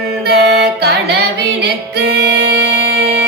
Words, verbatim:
கனவினுக்கு